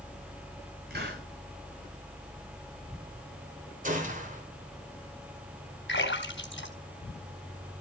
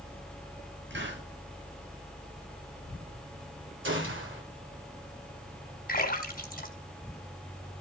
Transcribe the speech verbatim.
(no speech)